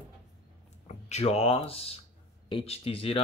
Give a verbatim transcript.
Jaws H T zero